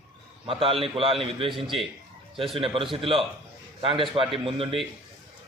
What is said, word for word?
మతాలని కులాలని విద్వేషించి చేస్తున్న పరిస్థితిలో కాంగ్రెస్ పార్టీ ముందుండి